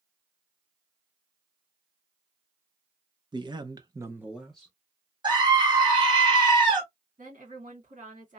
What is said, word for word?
The end, nonetheless. Then everyone put on its